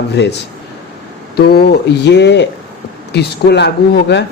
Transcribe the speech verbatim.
Average. तो ये किसको लागू होगा?